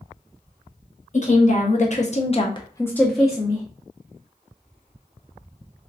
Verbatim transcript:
He came down with a twisting jump and stood facing me.